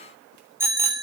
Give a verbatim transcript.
(no speech)